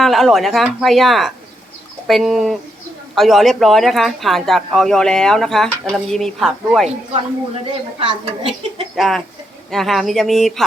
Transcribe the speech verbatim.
แล้วอร่อยนะคะไผ่ย่าเป็นออยเรียบร้อยนะคะผ่านจากออยแล้วนะคะแล้วมีมีผักด้วยก่อนมูลแล้วได้มาทานอยู่เลยจ้านะคะมีจะมีผัก